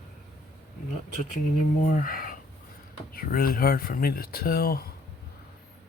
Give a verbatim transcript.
I'm not touching anymore. It's really hard for me to tell.